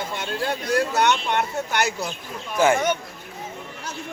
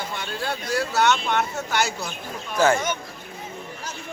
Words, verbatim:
পারে না, যে যা পারছে তাই কষ্ট তাই।